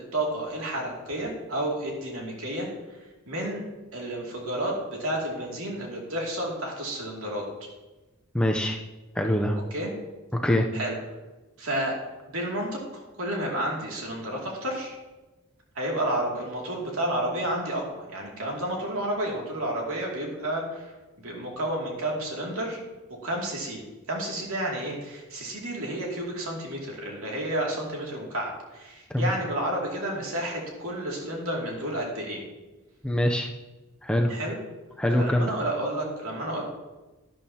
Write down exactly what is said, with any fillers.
الطاقة الحركية أو الديناميكية من الانفجارات بتاعة البنزين اللي بتحصل تحت السلندرات. ماشي، حلو ده. أوكي اوكي. حلو. فبالمنطق كل ما يبقى عندي سلندرات أكتر هيبقى العرب... الموتور بتاع العربية عندي أقوى. يعني الكلام ده موتور العربية. موتور العربية بيبقى مكون من كام سلندر وكام سي سي. كام سي سي ده يعني ايه؟ سي سي دي اللي هي كيوبيك سنتيمتر، اللي هي سنتيمتر مكعب. تمام. يعني بالعربي كده مساحة كل سلندر من دول قد ايه؟ ماشي، حلو حلو. حلو فلما كم انا اقول لك لما انا اقول